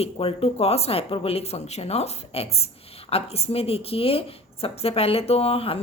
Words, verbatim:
Equal to cos hyperbolic function of x. अब इसमें देखिए सबसे पहले तो हम